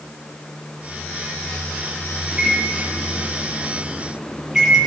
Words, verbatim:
(no speech)